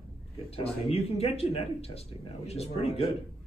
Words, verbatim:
get testing. You can get genetic testing now, which is pretty good.